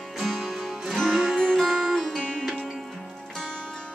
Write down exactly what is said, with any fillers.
(no speech)